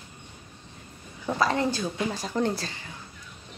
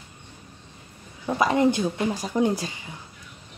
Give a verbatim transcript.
Bapaknya ning njaba, Mas aku ning jero.